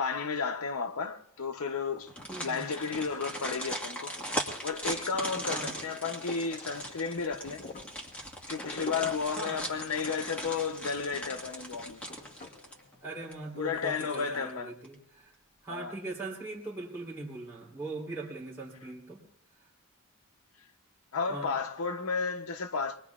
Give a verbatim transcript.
पानी में जाते हैं वहाँ पर, तो फिर लाइफ जैकेट की ज़रूरत पड़ेगी अपन को। और एक काम और कर सकते हैं अपन की सनस्क्रीन भी रख लें, कि पिछली बार गोवा में अपन नहीं गए थे तो जल गए थे अपन गोवा में। अरे वहाँ पूरा टैन हो गए थे अपन। हाँ ठीक है, सनस्क्रीन तो बिल्कुल भी नहीं भूलना, वो भी रख लेंगे सनस्क्रीन तो। और पासपोर्ट में जैसे पास